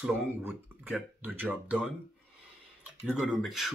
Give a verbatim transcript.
long would get the job done. You're going to make sure